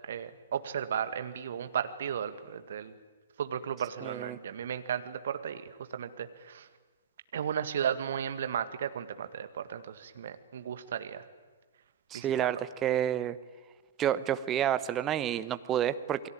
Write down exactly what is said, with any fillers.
eh, observar en vivo un partido del, del Fútbol Club Barcelona. Sí. Y a mí me encanta el deporte y justamente es una ciudad muy emblemática con temas de deporte, entonces sí me gustaría. Sí, la verdad es que yo, yo fui a Barcelona y no pude, porque